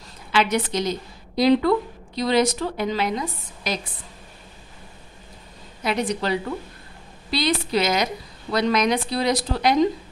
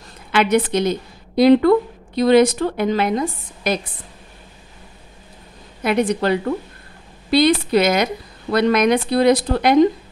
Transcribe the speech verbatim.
adjust केले into Q raise to N minus x that is equal to P square one minus Q raise to N